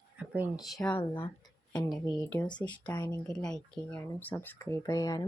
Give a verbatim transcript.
അപ്പോൾ ഇൻഷാ അല്ലാഹ് എൻ്റെ വീഡിയോസ് ഇഷ്ടമായെങ്കിൽ ലൈക്ക് ചെയ്യാനും സബ്സ്ക്രൈബ് ചെയ്യാനും